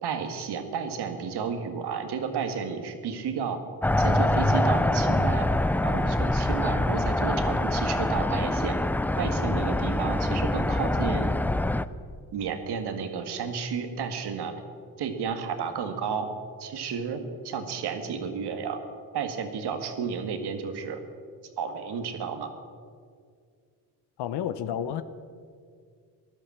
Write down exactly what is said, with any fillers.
拜县，拜县比较远，这个拜县也是必须要先坐飞机到清远，从清远然后再坐汽车到拜县。拜县那个地方其实更靠近缅甸的那个山区，但是呢，这边海拔更高。其实像前几个月呀，拜县比较出名那边就是草莓，你知道吗？草莓我知道，我很